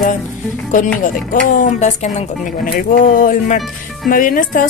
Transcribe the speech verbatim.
conmigo de compras, que andan conmigo en el Walmart. Me habían estado